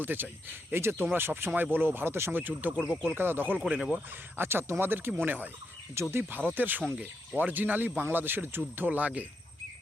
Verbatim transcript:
বলতে চাই, এই যে তোমরা সবসময় বলো ভারতের সঙ্গে যুদ্ধ করব, কলকাতা দখল করে নেব, আচ্ছা তোমাদের কি মনে হয় যদি ভারতের সঙ্গে অরিজিনালি বাংলাদেশের যুদ্ধ লাগে